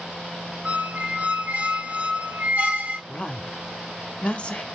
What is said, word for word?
Run. Now say.